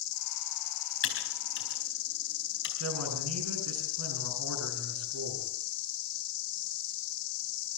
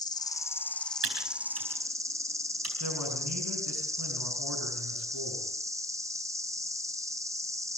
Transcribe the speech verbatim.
There was neither discipline nor order in the school.